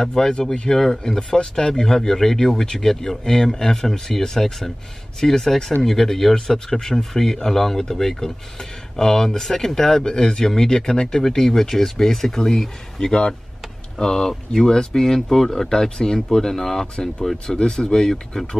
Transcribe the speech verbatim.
Tab-wise over here, in the first tab you have your radio, which you get your A M, F M, Sirius X M. Sirius X M you get a year subscription free along with the vehicle. Uh, the second tab is your media connectivity, which is basically you got uh, U S B input, a Type C input, and an aux input. So this is where you can control